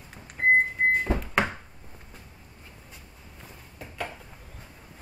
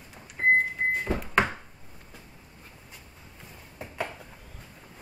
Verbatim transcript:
(no speech)